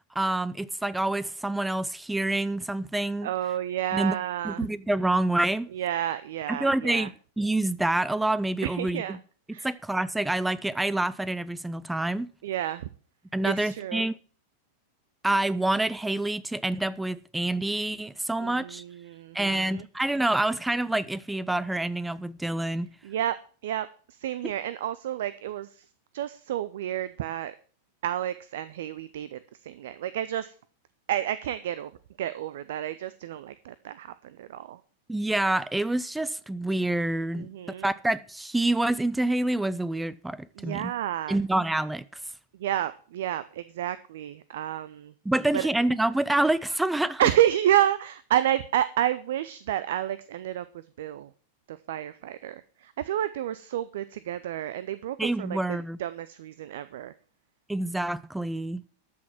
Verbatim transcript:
Um, it's like always someone else hearing something Oh and yeah. then it the wrong way. Yeah, I feel yeah, like yeah. they use that a lot, maybe overuse. Yeah. It's like classic. I like it. I laugh at it every single time. Yeah. Another It's true. thing, I wanted Haley to end up with Andy so much. And Hmm. I don't know, I was kind of like iffy about her ending up with Dylan. Yep, yep. Same here. And also, like, it was just so weird that Alex and Haley dated the same guy. Like, I just, I, I can't get over get over that. I just didn't like that that happened at all. Yeah, it was just weird. The Hmm. fact that he was into Haley was the weird part to me, Yeah, and not Alex. yeah, yeah, exactly. Um, But then he but ended up with Alex somehow. yeah, and I, I I wish that Alex ended up with Bill, the firefighter. I feel like they were so good together, and they broke up They for like the were. dumbest reason ever. Exactly.